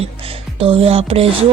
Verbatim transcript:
તો હવે આપણે શું